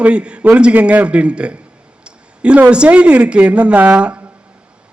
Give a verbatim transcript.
போய் ஒளிஞ்சுக்கங்க அப்படின்ட்டு. இதுல ஒரு செய்தி இருக்கு, என்னன்னா